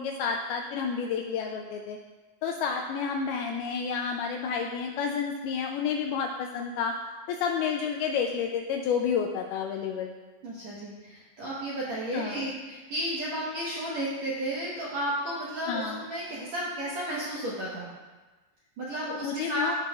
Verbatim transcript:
के साथ-साथ फिर हम भी देख लिया करते थे। तो साथ में हम बहनें या हमारे भाई भी हैं, कज़िन्स भी हैं, उन्हें भी बहुत पसंद था। तो सब मिल-जुल के देख लेते थे जो भी होता था अवेलेबल। अच्छा जी। तो आप ये बताइए कि हाँ, कि जब आप ये शो देखते थे तो आपको मतलब हाँ। उसमें कैसा कैसा महसूस होता था? मतलब उसके मुझे साथ बहुत